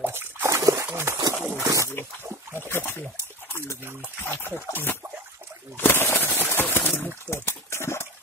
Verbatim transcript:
আটষট্টি, আটষট্টি,